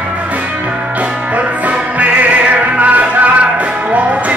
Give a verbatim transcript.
(no speech)